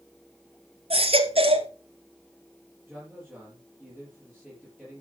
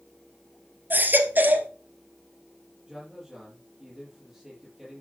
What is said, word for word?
John,